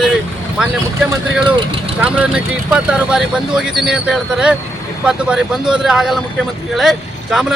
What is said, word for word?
ಮಾನ್ಯ ಮುಖ್ಯಮಂತ್ರಿಗಳು ಚಾಮರಾಜನಗರಕ್ಕೆ ಇಪ್ಪತ್ತಾರು ಬಾರಿ ಬಂದು ಹೋಗಿದ್ದೀನಿ ಅಂತ ಹೇಳ್ತಾರೆ. ಇಪ್ಪತ್ತು ಬಾರಿ ಬಂದು ಹೋದ್ರೆ ಆಗಲ್ಲ ಮುಖ್ಯಮಂತ್ರಿಗಳೇ. ಚಾಮರಾಜ